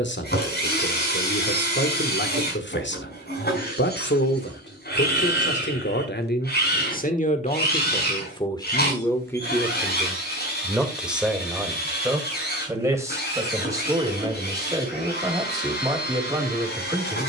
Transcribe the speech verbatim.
So you have spoken like a professor. But for all that, put your trust in God and in Senor Don Quixote, for he will give you a kingdom, not to say an island. So, unless that the historian made a mistake, or perhaps it might be a blunder of the printers.